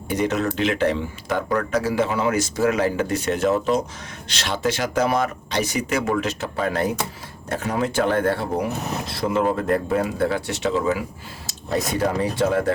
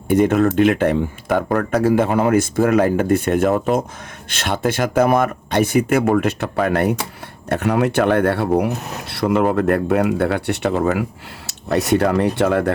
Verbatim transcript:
এই যে এটা হলো ডিলে টাইম। তারপরেরটা কিন্তু এখন আমার স্পিকারের লাইনটা দিচ্ছে, যেহেতু সাথে সাথে আমার আইসিতে ভোল্টেজটা পায় নাই। এখন আমি চালায় দেখাবো, সুন্দরভাবে দেখবেন, দেখার চেষ্টা করবেন। আইসিটা আমি চালায়